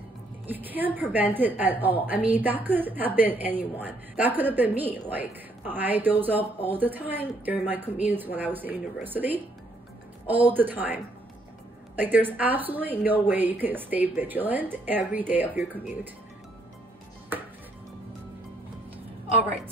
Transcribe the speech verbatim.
you can't prevent it at all. I mean, that could have been anyone. That could have been me. Like, I doze off all the time during my commutes when I was in university. All the time. Like, there's absolutely no way you can stay vigilant every day of your commute. All right.